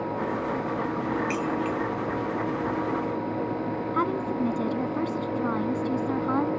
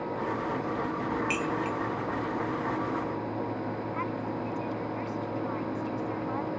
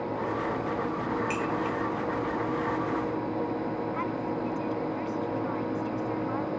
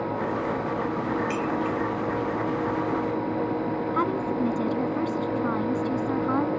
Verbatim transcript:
Having submitted her first drawings to Sir Harvey